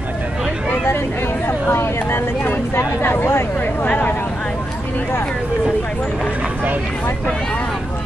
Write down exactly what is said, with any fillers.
They let the game come out, and then the team said, you know what? I don't know.